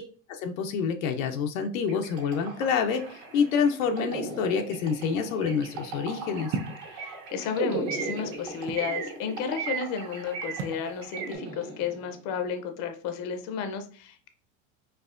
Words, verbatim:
hacen posible que hallazgos antiguos se vuelvan clave y transformen la historia que se enseña sobre nuestros orígenes. Eso abre muchísimas posibilidades. ¿En qué regiones del mundo consideran los científicos que es más probable encontrar fósiles humanos?